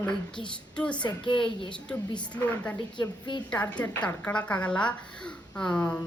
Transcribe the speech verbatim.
ಎಷ್ಟು ಸೆಕೆ ಎಷ್ಟು ಬಿಸಿಲು ಅಂತಂದ್ರೆ ಎವ್ವಿ ಟಾರ್ಚರ್ ತಡ್ಕೊಳಕ್ಕಾಗಲ್ಲ.